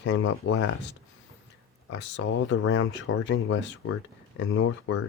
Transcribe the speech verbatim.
came up last. I saw the ram charging westward and northward